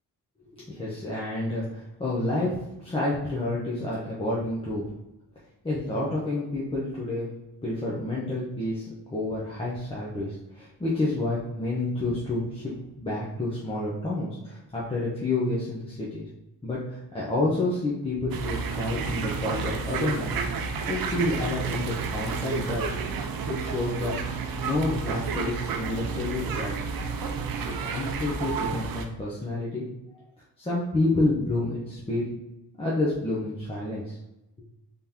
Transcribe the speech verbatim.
Yes, and uh, oh, lifestyle priorities are evolving too. A lot of young people today prefer mental peace over high salaries, which is why many choose to shift back to smaller towns after a few years in the cities. But I also see people who thrive in the corporate urban life who feel adapting the downside that it shows that no lifestyle is universally right. Completely depends on personality. Some people bloom in speed, others bloom in silence.